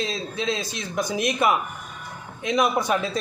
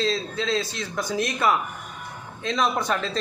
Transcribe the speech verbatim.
ਜਿਹੜੇ ਅਸੀਂ ਵਸਨੀਕ ਆ ਇਹਨਾਂ ਉੱਪਰ ਸਾਡੇ ਤੇ